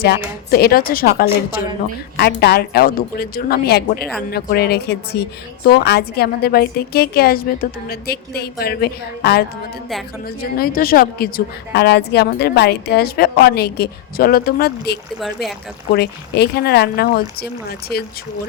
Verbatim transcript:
চা। তো এটা হচ্ছে সকালের জন্য, আর ডালটাও দুপুরের জন্য আমি একবারে রান্না করে রেখেছি। তো আজকে আমাদের বাড়িতে কে কে আসবে তো তোমরা দেখতেই পারবে, আর তোমাদের দেখানোর জন্যই তো সব কিছু। আর আজকে আমাদের বাড়িতে আসবে অনেকে, চলো তোমরা দেখতে পারবে এক এক করে। এইখানে রান্না হচ্ছে মাছের ঝোল,